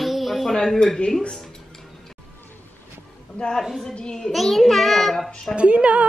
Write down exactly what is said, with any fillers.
Weil von der Höhe ging's. Und da hatten sie die in, in Tina. Gehabt. Tina!